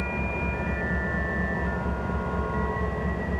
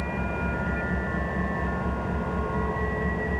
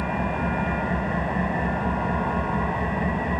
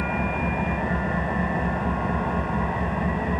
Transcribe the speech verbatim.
(no speech)